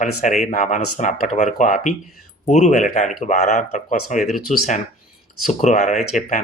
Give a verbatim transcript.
తప్పనిసరి నా మనసును అప్పటి వరకు ఆపి ఊరు వెళ్ళటానికి వారాంతం కోసం ఎదురు చూశాను. శుక్రవారమే చెప్పాను.